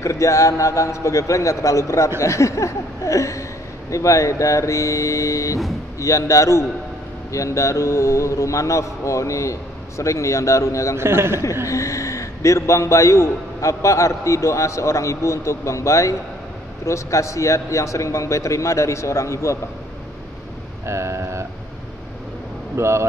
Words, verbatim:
Kerjaan Akang sebagai plan nggak terlalu berat kan? Ini baik dari Yandaru, Yandaru Rumanov. Oh ini sering nih Yandaru nih Akang kenal. Dir Bang Bayu, apa arti doa seorang ibu untuk Bang Bay? Terus khasiat yang sering Bang Bay terima dari seorang ibu apa? Uh, doa